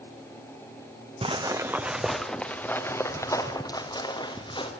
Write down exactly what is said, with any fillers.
(no speech)